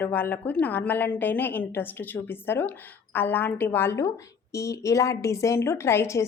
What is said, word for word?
వాళ్ళకు నార్మల్ అంటేనే ఇంట్రెస్ట్ చూపిస్తారు. అలాంటి వాళ్ళు ఈ ఇలా డిజైన్లు ట్రై చేసి